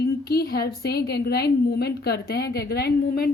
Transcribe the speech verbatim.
इनकी हेल्प से गैंग्राइन मूवमेंट करते हैं। गैंग्राइन मूवमेंट